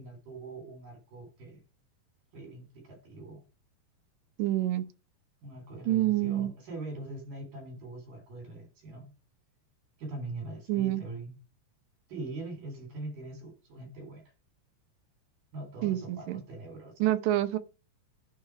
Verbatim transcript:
final tuvo un arco que reivindicativo. Mm. Un arco de redención. Mm. Severus Snape también tuvo su arco de redención, que también era de Slytherin. Mm. Sí, el, el Slytherin tiene su, su gente buena. No todos sí, son sí, magos sí. tenebrosos. No todos son